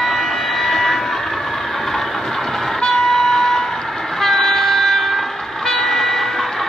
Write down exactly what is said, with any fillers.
(no speech)